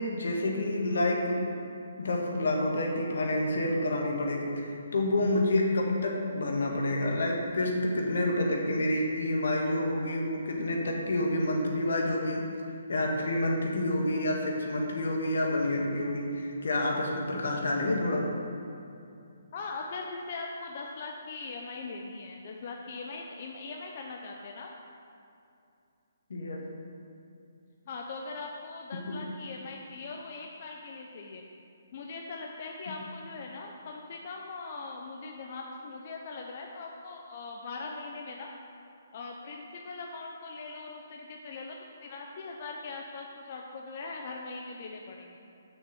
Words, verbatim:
जैसे कि लाइक दस लाख रुपए की फाइनेंशियल करानी पड़े, तो वो मुझे कब तक भरना पड़ेगा? लाइक किस्त कितने रुपए तक की मेरी ईएमआई जो होगी वो कितने तक की होगी, मंथली वाइज होगी या थ्री मंथ की होगी या सिक्स मंथ की होगी या वन ईयर की होगी? क्या आप इसमें प्रकाश डालेंगे थोड़ा? हाँ, अगर जैसे आपको दस लाख की ईएमआई लेनी है, दस लाख की ईएमआई ईएमआई करना चाहते हैं ना। यस। हाँ, तो अगर आपको दस लाख की ईएमआई चाहिए और वो एक साल के लिए चाहिए, मुझे ऐसा लगता है कि आपको जो है ना कम से कम अ, मुझे जहां तक मुझे ऐसा लग रहा है, तो आपको बारह महीने में ना प्रिंसिपल अमाउंट को ले लो और उस तरीके से ले लो तो तिरासी हजार के आसपास कुछ आपको जो है हर महीने देने पड़ेंगे।